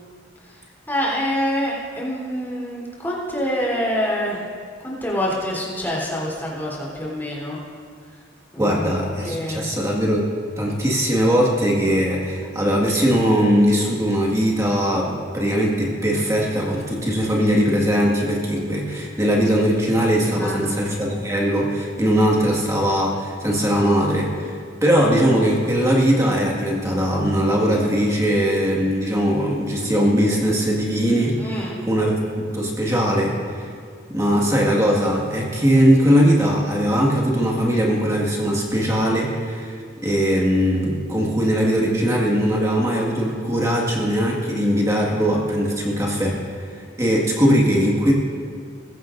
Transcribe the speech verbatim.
Eh, ehm, quante, quante volte è successa questa cosa più o meno? Mm, Guarda, è che... successo davvero tantissime volte che aveva persino vissuto una vita praticamente perfetta con tutti i suoi familiari presenti, perché in que- nella vita originale stava senza il Ah, fratello, in un'altra stava senza la madre. Però diciamo che in quella vita è diventata una lavoratrice, diciamo, gestiva un business di vini, mm, una vita molto speciale. Ma sai la cosa è che in quella vita aveva anche avuto una famiglia con quella persona speciale ehm, con cui nella vita originale non aveva mai avuto il coraggio neanche di invitarlo a prendersi un caffè. E scoprì che in quei